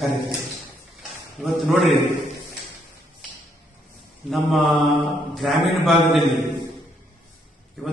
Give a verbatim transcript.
ಕರೀತೀವಿ. ಇವತ್ತು ನೋಡ್ರಿ, ನಮ್ಮ ಗ್ರಾಮೀಣ ಭಾಗದಲ್ಲಿ